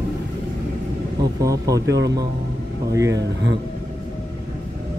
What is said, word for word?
我宝跑掉了吗？好远。